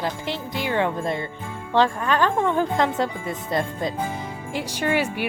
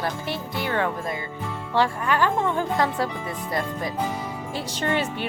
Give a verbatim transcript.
a pink deer over there. Like, I, I don't know who comes up with this stuff, but it sure is beautiful.